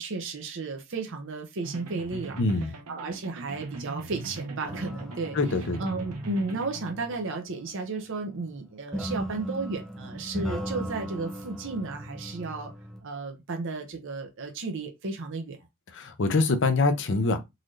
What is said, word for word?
确实是非常的费心费力了，嗯，啊，而且还比较费钱吧，可能对。对的对的。嗯嗯，那我想大概了解一下，就是说你呃是要搬多远呢？是就在这个附近呢，还是要呃搬的这个呃距离非常的远？我这次搬家挺远，